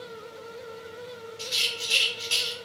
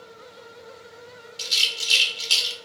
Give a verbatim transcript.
(no speech)